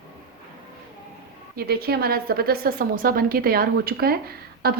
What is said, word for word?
ये देखिए हमारा ज़बरदस्त सा समोसा बन के तैयार हो चुका है। अब